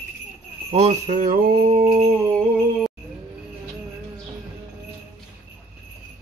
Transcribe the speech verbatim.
오세요.